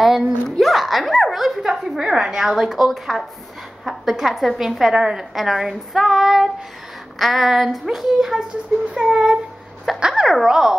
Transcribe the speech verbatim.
And yeah, I'm in a really productive room right now. Like all the cats, the cats have been fed and are inside, and Mickey has just been fed. So I'm on a roll.